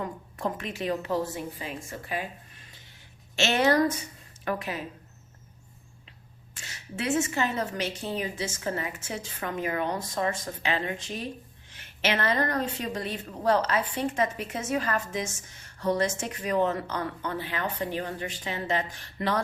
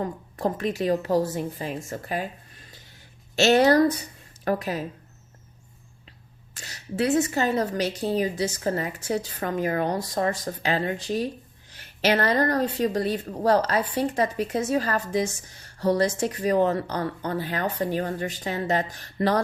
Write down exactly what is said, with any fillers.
com completely opposing things, okay? And, okay, this is kind of making you disconnected from your own source of energy. And I don't know if you believe, well, I think that because you have this holistic view on, on, on health, and you understand that not